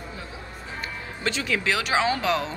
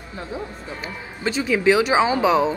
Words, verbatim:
But you can build your own bowl.